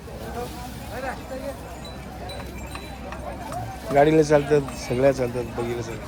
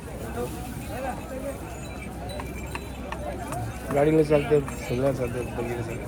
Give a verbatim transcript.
गाडीला चालतात, सगळ्या चालतात, बघितलं चालतात.